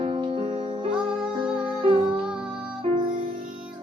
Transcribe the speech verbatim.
(no speech)